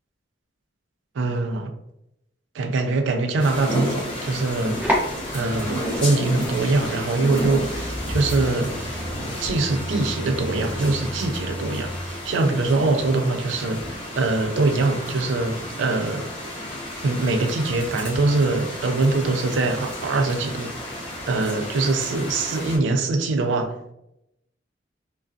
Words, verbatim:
嗯，感感觉感觉加拿大真好，就是嗯风景很多样，然后又又就是既是地形的多样，又是季节的多样。像比如说澳洲的话，就是呃都一样，就是呃嗯每个季节反正都是呃温度都是在二二十几度，呃就是四四一年四季的话，